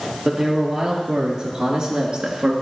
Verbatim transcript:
But there were wild words upon his lips that for